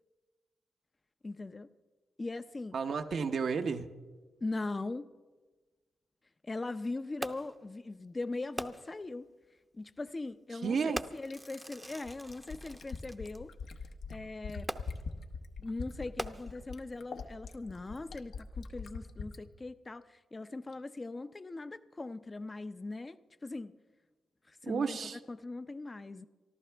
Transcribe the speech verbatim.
Entendeu? E é assim... Ela não atendeu ele? Não. Ela viu, virou, deu meia volta e saiu. E, tipo assim, eu que? não sei se ele percebeu... É, eu não sei se ele percebeu... É... Não sei o que aconteceu, mas ela, ela falou, nossa, ele tá com aqueles não, não sei o que e tal. E ela sempre falava assim, eu não tenho nada contra, mas, né? Tipo assim, se não tem nada contra, não tem mais.